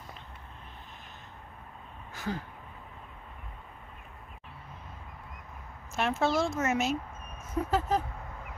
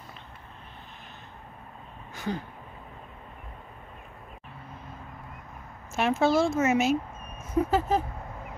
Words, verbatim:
Time for a little grooming.